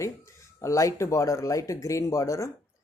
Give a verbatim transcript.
light border, light green border